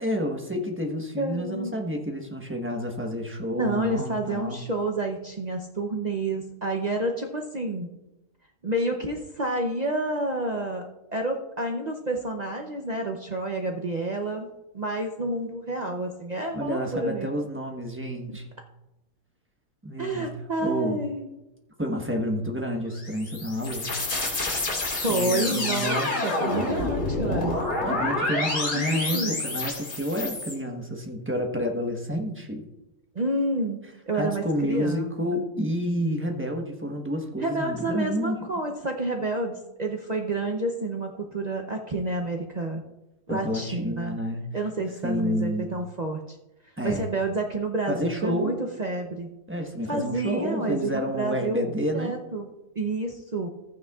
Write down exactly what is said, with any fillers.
É, eu sei que teve os filmes, mas eu não sabia que eles tinham chegado a fazer show, Não, eles não, e faziam tal. shows, aí tinha as turnês, aí era tipo assim, meio que saía, eram ainda os personagens, né? Era o Troy, a Gabriela, mas no mundo real, assim, é uma Olha, ela sabe loucura até os mesmo. nomes, gente. Meu Deus. Ou Ai, foi uma febre muito grande esse trem, você tá maluco? foi, nossa, foi gigante lá. Eu lembro que na na minha época, na época que eu era criança, assim, que eu era pré-adolescente, Hum, eu High era mais School criança. Musical e Rebelde foram duas coisas Rebeldes a mesma grandes, coisa, só que Rebeldes, ele foi grande assim numa cultura aqui, né, América latina, Latina. né? Eu não sei se os Estados Unidos vai ser Sim, tão forte, mas é. Rebeldes aqui no Fazer Brasil foi muito show. febre. É, eles também faziam Faziam, shows, eles eles vinham pro fizeram o Brasil R B D, né? direto. Isso.